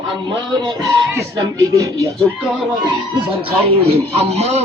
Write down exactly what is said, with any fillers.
محمرة تسلم ايديك يا سكرة وفرخة محمرة.